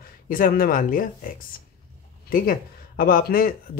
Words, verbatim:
इसे हमने मान लिया x। ठीक है, अब आपने